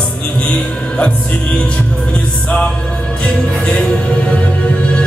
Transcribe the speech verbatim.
Снеги, как синичка, внезапно, день-день.